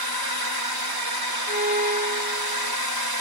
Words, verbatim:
(no speech)